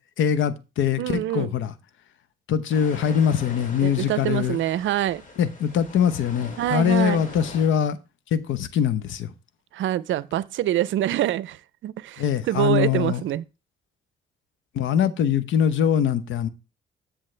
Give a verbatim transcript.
映画って結うんうん。構ほら途中入りますよね、ミュージ歌ってますカル、ね。はい。ね、歌ってますよね。あれはいはい。私は結構好きなんですよ。はい、じゃあ、バッチリですね。ええ、あツボを得てますのね。もう「アナと雪の女王」なんてあの